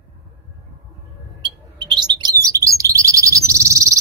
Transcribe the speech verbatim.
(no speech)